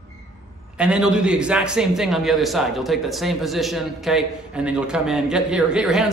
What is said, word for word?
And then you'll do the exact same thing on the other side. You'll take that same position, okay? And then you'll come in, get here, get your hands